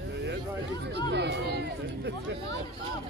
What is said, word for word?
Yeah, yeah.